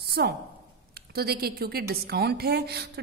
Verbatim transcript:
सौ। तो देखिए क्योंकि डिस्काउंट है तो